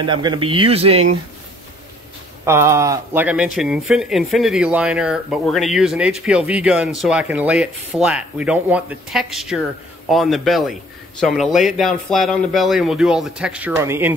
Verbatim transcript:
And I'm going to be using, uh, like I mentioned, Infin Infinity liner, but we're going to use an H P L V gun so I can lay it flat. We don't want the texture on the belly. So I'm going to lay it down flat on the belly, and we'll do all the texture on the inside.